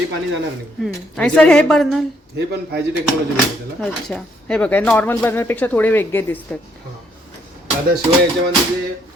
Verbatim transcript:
हे पाणी जाणार नाही. आणि सर हे बर्नर हे पण फाय जी टेक्नॉलॉजी आहे त्याला. अच्छा, हे बघा नॉर्मल बर्नर पेक्षा थोडे वेगळे दिसतात. दादा शिवाय याच्यामध्ये जे